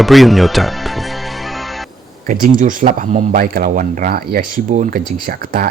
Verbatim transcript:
breathe in your tap. Kajing jur slap hamombai kalawan ra ya sibon kajing syakta